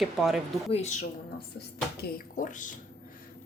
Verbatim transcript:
Пари в духу. Вийшов у нас ось такий корж.